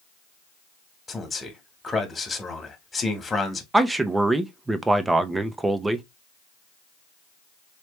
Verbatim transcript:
"Excellency," cried the cicerone, seeing Franz. "I should worry," replied Ogden coldly.